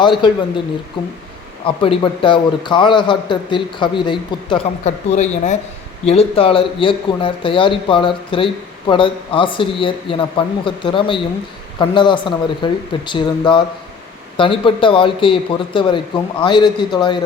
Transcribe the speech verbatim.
அவர்கள் வந்து நிற்கும். அப்படிப்பட்ட ஒரு காலகட்டத்தில் கவிதை, புத்தகம், கட்டுரை என எழுத்தாளர், இயக்குனர், தயாரிப்பாளர், திரைப்பட ஆசிரியர் என பன்முக திறமையும் கண்ணதாசன் அவர்கள் பெற்றிருந்தார். தனிப்பட்ட வாழ்க்கையை பொறுத்த வரைக்கும் ஆயிரத்தி தொள்ளாயிரத்தி